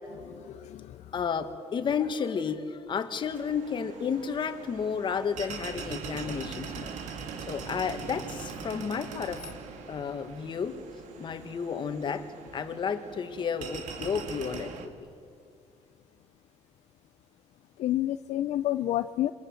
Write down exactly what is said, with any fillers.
Uh, eventually, our children can interact more rather than having examinations more. So I, that's from my part of uh, view, my view on that. I would like to hear what your view on it would be. Can you just say me about what view?